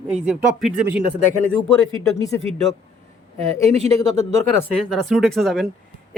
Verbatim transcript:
এই যে top fit যে মেশিনটা আছে দেখেন, এই যে উপরে ফিডডক নিচে ফিডডক, এই মেশিনটা কিন্তু আপনাদের দরকার আছে যারা স্নুডেক্সে যাবেন।